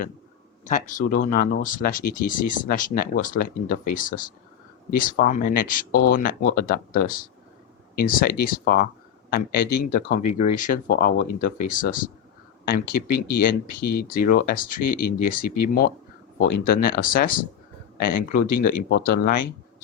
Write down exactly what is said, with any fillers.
Type sudo nano slash etc slash network slash interfaces. This file manages all network adapters. Inside this file, I'm adding the configuration for our interfaces. I'm keeping E N P zero S three in D H C P mode for internet access and including the important line